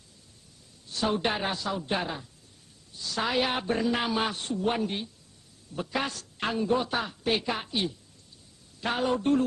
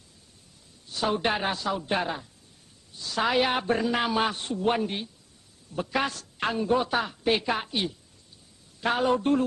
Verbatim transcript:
Saudara-saudara, saya bernama Suwandi, bekas anggota P K I. Kalau dulu